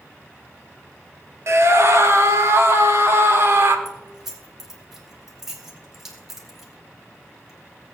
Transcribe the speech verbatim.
(no speech)